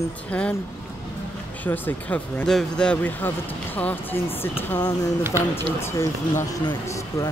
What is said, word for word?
ten, should I say covering. And over there we have a departing Citana and Avanti two from National Express.